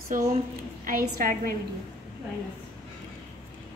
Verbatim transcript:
So I start my video. Join us.